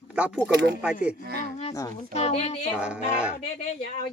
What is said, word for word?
ตาพูดกับลงไปสิห้าห้าศูนย์เก้าห้าศูนย์เด้เด้อย่าเอา